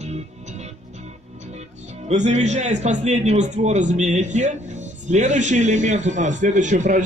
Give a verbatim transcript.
Вы замечаете последнего створа змейки. Следующий элемент у нас, следующее упражнение.